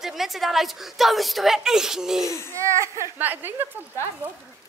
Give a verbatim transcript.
De mensen daar luisteren, dat wisten we echt niet. Ja. Maar ik denk dat vandaag wel